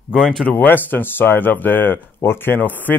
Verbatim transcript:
Going to the western side of the volcano